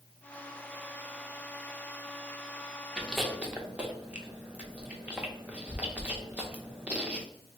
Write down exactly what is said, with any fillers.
(no speech)